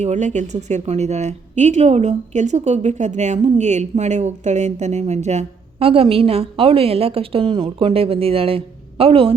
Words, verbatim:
ಒಳ್ಳೆ ಕೆಲಸಕ್ಕೆ ಸೇರ್ಕೊಂಡಿದ್ದಾಳೆ. ಈಗಲೂ ಅವಳು ಕೆಲಸಕ್ಕೆ ಹೋಗ್ಬೇಕಾದ್ರೆ ಅಮ್ಮನಿಗೆ ಹೆಲ್ಪ್ ಮಾಡೇ ಹೋಗ್ತಾಳೆ ಅಂತಾನೆ ಮಂಜ. ಆಗ ಮೀನಾ ಅವಳು ಎಲ್ಲ ಕಷ್ಟನೂ ನೋಡ್ಕೊಂಡೇ ಬಂದಿದ್ದಾಳೆ. ಅವಳು